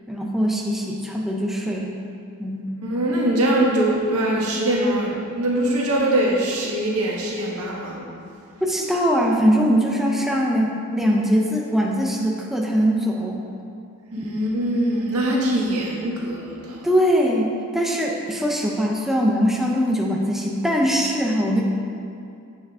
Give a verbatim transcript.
然后洗洗，差不多就睡了。嗯。嗯，那你这样就呃十点钟，那不睡觉都得十一点、十点半了。不知道啊，反正我们就是要上两两节自晚自习的课才能走。嗯，那还挺严格的。对，但是说实话，虽然我们要上那么久晚自习，但是哈，我跟